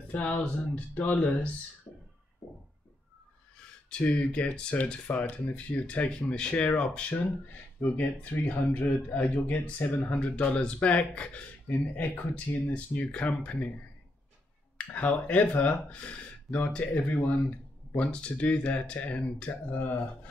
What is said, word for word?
thousand dollars to get certified, and if you're taking the share option, you'll get three hundred uh, you'll get seven hundred dollars back in equity in this new company. However, not everyone wants to do that, and uh,